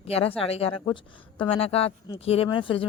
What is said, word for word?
ग्यारह साढ़े ग्यारह कुछ, तो मैंने कहा खीरे मैंने फ्रिज में